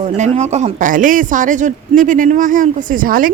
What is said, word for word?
नेनुआ को हम पहले सारे जो जितने भी नेनुआ हैं उनको सिझा लेंगे।